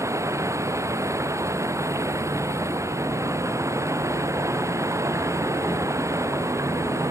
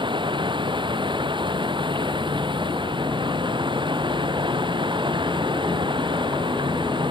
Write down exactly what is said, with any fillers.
(no speech)